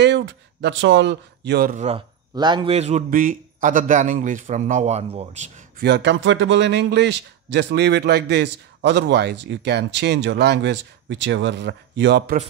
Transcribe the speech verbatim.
saved, that's all your uh, language would be other than English from now onwards. If you are comfortable in English, just leave it like this. Otherwise, you can change your language whichever you are preferring.